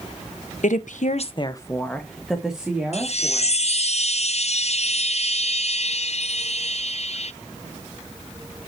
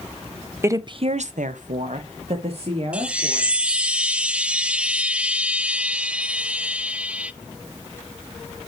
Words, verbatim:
It appears, therefore, that the Sierra Forest